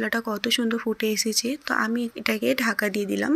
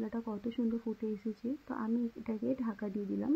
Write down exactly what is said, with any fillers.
কত সুন্দর ফুটে এসেছে। তো আমি এটাকে ঢাকা দিয়ে দিলাম।